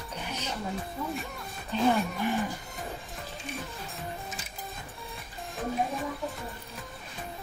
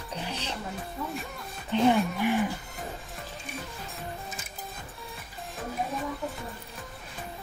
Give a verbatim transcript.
มันส้มอร่อยมาก